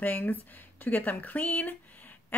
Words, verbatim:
things to get them clean.